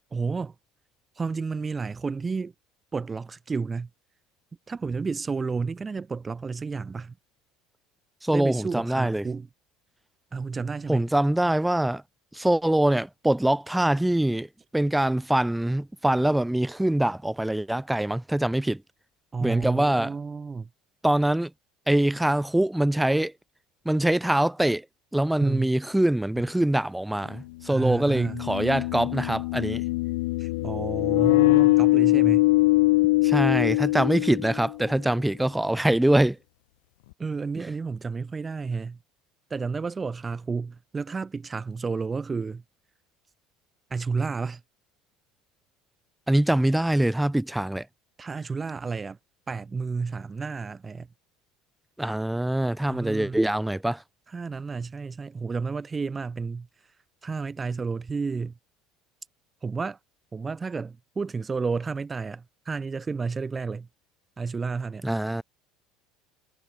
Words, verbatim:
โอ้โหความจริงมันมีหลายคนที่ปลดล็อกสกิลนะถ้าผมจำไม่ผิดโซโลนี่ก็น่าจะปลดล็อกอะไรสักอย่างปะโซโลผมได้ไปสู้กับจำได้เลย คาคุอ่าคุณจำได้ใช่ไหมผมจำได้ว่าโซโลเนี่ยปลดล็อกท่าที่เป็นการฟันฟันแล้วแบบมีคลื่นดาบออกไประยะไกลมั้งถ้าจำไม่ผิดอ๋เหมือนกับว่าอตอนนั้นไอ้คาคุมันใช้มันใช้เท้าเตะแล้วมันมีเออคลื่นเหมือนเป็นคลื่นดาบออกมาโซอ่าโลก็เลอ่ายขออนุญาตก๊อปนะครับอันนี้อ๋อก๊อปเลยใช่ไหมใช่ถ้าจำไม่ผิดนะครับแต่ถ้าจำผิดก็ขออภัยด้วยเอออันนี้อันนี้ผมจำไม่ค่อยได้แฮะแต่จำได้ว่าสู้กับคาคุแล้วท่าปิดฉากของโซโลก็คืออาชูล่าปะอันนี้จำไม่ได้เลยถ้าปิดฉากแหละท่าอาชูล่าอะไรอ่ะแปดมือสามหน้าอะไรอะอ่าถ้าเอมันจะอยาวๆหน่อยปะท่านั้นน่ะใช่ใช่โอ้โหจำได้ว่าเท่มากเป็นท่าไม้ตายโซโลที่ผมว่าผมว่าถ้าเกิดพูดถึงโซโลท่าไม้ตายอ่ะท่านี้จะขึ้นมาชื่อแรกๆเลยอาชูล่าท่าเนี้ยอ่า